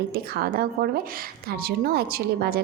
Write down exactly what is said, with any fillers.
বাড়িতে খাওয়া দাওয়া করবে, তার জন্য অ্যাকচুয়ালি বাজারে